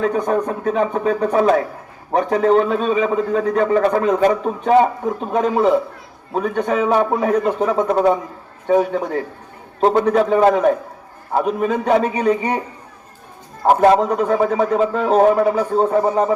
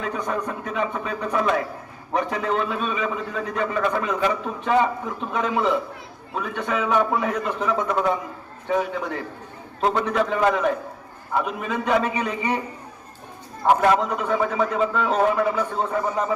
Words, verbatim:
समितीने आमचा प्रयत्न चाललाय. वरच्या लेवलला वेगवेगळ्या पद्धतीचा निधी आपल्याला कसा मिळेल, कारण तुमच्या कर्तृत्वकार्यामुळं मुलींच्या शाळेला आपण ह्याच्यात असतो ना पंतप्रधान योजनेमध्ये, तो पण निधी आपल्याकडे आलेला आहे. अजून विनंती आम्ही केली की आपल्या आमंत्रण साहेबांच्या माध्यमातून ओव्हाळ मॅडमला, सीओ साहेबांना